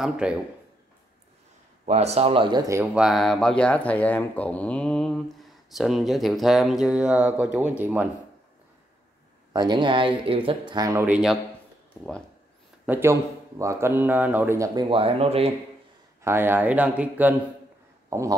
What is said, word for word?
tám triệu. Và sau lời giới thiệu và báo giá thì em cũng xin giới thiệu thêm với cô chú anh chị mình là những ai yêu thích hàng nội địa Nhật nói chung và kênh nội địa Nhật bên ngoài em nói riêng, hãy hãy đăng ký kênh ủng hộ